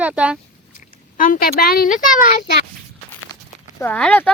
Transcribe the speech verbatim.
આમ કઈ પાણી નતા વાળતા તો હાલો